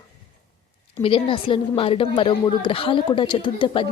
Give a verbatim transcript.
మిథున రాశిలోనికి మారడం, మరో మూడు గ్రహాలు కూడా చతుర్థ